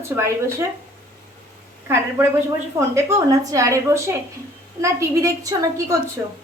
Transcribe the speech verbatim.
বাড়ি বসে খাটের পরে বসে বসে ফোন টেপো, না চেয়ারে বসে, না টিভি দেখছো, না কি করছো?